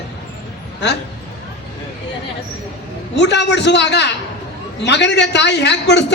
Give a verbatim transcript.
ಊಟ ಬಡಿಸುವಾಗ ಮಗನಿಗೆ ತಾಯಿ ಹ್ಯಾಕ್ ಬಡಿಸ್ತಾರೆ?